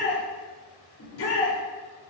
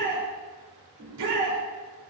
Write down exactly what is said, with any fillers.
(no speech)